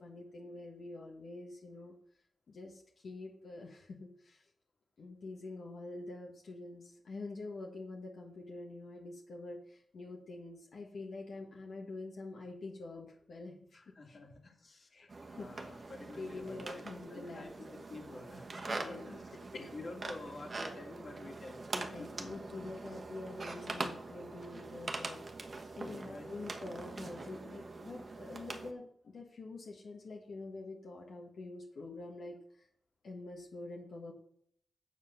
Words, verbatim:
funny thing where we always, you know, just keep uh, teasing all the students. I enjoy working on the computer and you know I discover new things. I feel like I'm am I doing some I T job while I'm But it will be dealing with funny the when digital times apps. get people. We don't know what we tell, but we tell. Like with today that we are doing some marketing videos and we have been taught how to like what uh, like the the few sessions like you know where we taught how to use program like M S Word and Power